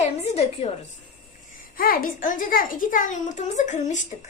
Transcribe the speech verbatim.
döküyoruz. Ha, biz önceden iki tane yumurtamızı kırmıştık.